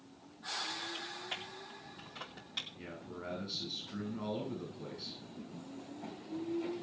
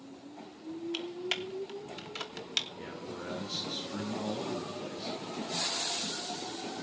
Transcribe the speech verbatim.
The apparatus is strewn all over the place.